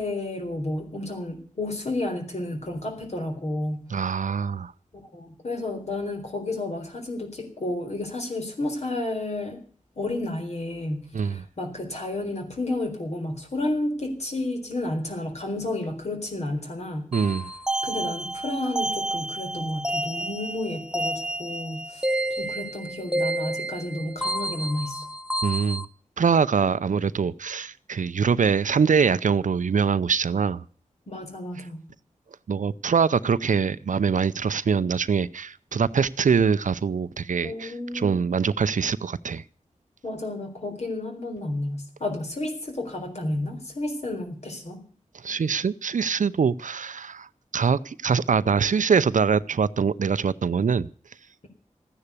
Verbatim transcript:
카페로 뭐 엄청 오 순위 안에 드는 그런 카페더라고. 아, 어, 그래서 나는 거기서 막 사진도 찍고 이게 사실 스무 살 어린 나이에 음, 막 그 자연이나 풍경을 보고 막 소름 끼치지는 않잖아. 막 감성이 막 그렇지는 않잖아. 음, 근데 나는 프라하는 조금 그랬던 것 같아. 너무 예뻐가지고 좀 그랬던 기억이 나는 아직까지 너무 강하게 남아있어. 음. 프라하가 아무래도 그 유럽의 삼 대 야경으로 유명한 곳이잖아. 맞아, 맞아. 너가 프라하가 그렇게 마음에 많이 들었으면 나중에 부다페스트 가도 되게 오, 좀 만족할 수 있을 것 같아. 맞아. 나 거기는 한 번도 안 가봤어. 아, 너 스위스도 가봤다 그랬나? 스위스는 어땠어? 스위스? 스위스도 가, 가서, 아, 나 스위스에서 내가 좋았던, 거- 내가 좋았던 거는